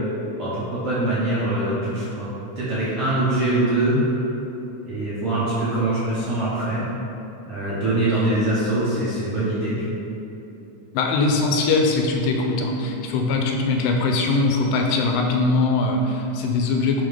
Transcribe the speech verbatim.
Bon, pourquoi pas de manière, heu, plus enfin, peut-être avec un objet ou deux et voir un petit peu comment je me sens après. Heu, donner dans des assos, c'est c'est une bonne idée. Bah, l'essentiel, c'est que tu t'écoutes, hein. Il faut pas que tu te mettes la pression, il faut partir rapidement, heu, c'est des objets qu'on